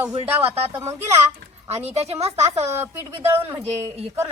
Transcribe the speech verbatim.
हुरडा होता तर मग दिला आणि त्याचे मस्त असं पीठ बी दळून म्हणजे हे करून